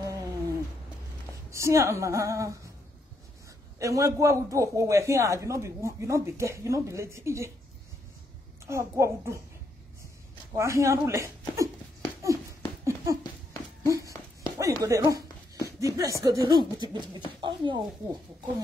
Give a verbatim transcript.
Siana. And when go out do where here, you not be you not be there, you not be late. Oh, go out do. Why here rule? When you go there, the breast go there wrong. Oh, no, come